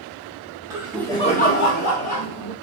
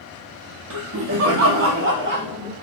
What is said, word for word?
(no speech)